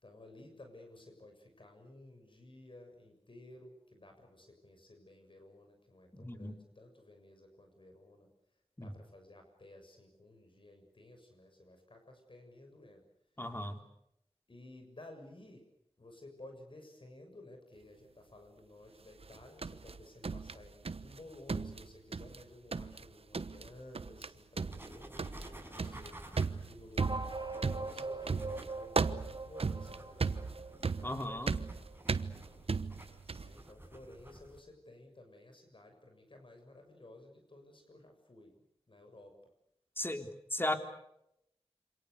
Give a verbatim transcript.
Então ali também você pode ficar um dia inteiro, que dá para você conhecer bem Verona, que não é tão grande, tanto Veneza quanto Verona. Dá para fazer a pé assim com um dia intenso, né? Você vai ficar com as perninhas doendo. Uhum. E dali você pode ir descendo, né? Porque a gente está falando do norte da Itália, você pode descendo passar em Bolonha, se você quiser, mas eu não acho muito grande, assim, Aham. Então, Florença você tem também a cidade, para mim, que é a mais maravilhosa de todas que eu já fui na Europa. Você